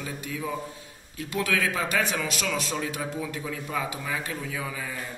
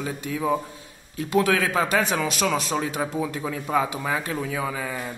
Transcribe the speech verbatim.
collettivo. Il punto di ripartenza non sono solo i tre punti con il Prato, ma è anche l'unione